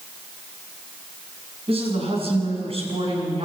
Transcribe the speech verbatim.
This is the Hudson River Sporting